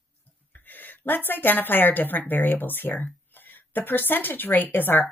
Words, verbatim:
Let's identify our different variables here. The percentage rate is our